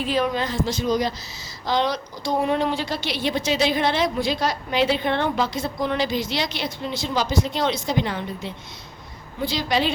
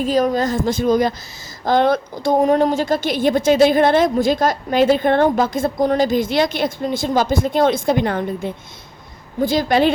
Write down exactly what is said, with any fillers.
और मैं हंसना शुरू हो गया। तो उन्होंने मुझे कहा कि ये बच्चा इधर ही खड़ा रहा है, मुझे कहा मैं इधर ही खड़ा रहा हूँ, बाकी सबको उन्होंने भेज दिया कि एक्सप्लेनेशन वापस लिखें और इसका भी नाम लिख दें। मुझे पहले